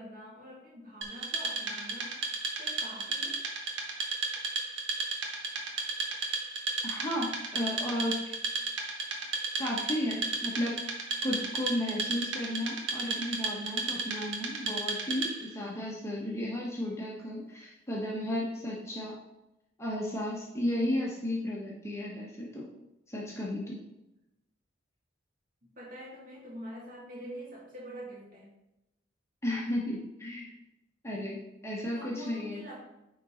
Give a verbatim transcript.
करना और अपनी भावना को अपनाने से काफी। हाँ, अ, और काफ़ी है, मतलब खुद को महसूस करना और अपनी भावनाओं को अपनाना बहुत ही ज़्यादा ज़रूरी है। हर छोटा क कदम, हर सच्चा एहसास, यही असली प्रगति है वैसे तो, सच कहूँ तो। पता है तुम्हें, तुम्हारा साथ मेरे लिए सबसे बड़ा गिफ्ट है। अरे! ऐसा और कुछ वो नहीं है। मुझे लग